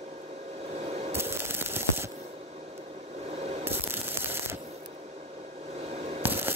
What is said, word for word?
(no speech)